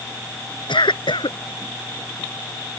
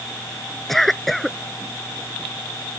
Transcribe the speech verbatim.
(no speech)